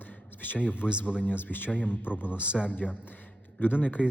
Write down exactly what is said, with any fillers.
звіщає визволення, звіщає про милосердя. Людина, яка є